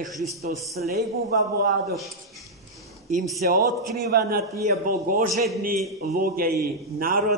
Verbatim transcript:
Hristos slегува во адот, им се открива на тие богожедни луѓе и народ